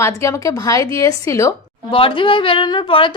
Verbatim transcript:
আজকে আমাকে ভাই দিয়ে এসেছিল। বড়দি ভাই বেরোনোর পরে